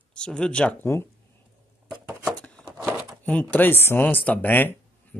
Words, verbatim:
Você viu o Jakku. Um três sons também.